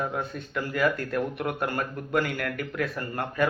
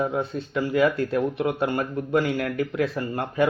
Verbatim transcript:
system જે હતી તે ઉત્તરોત્તર મજબૂત બનીને ડિપ્રેશનમાં ફેર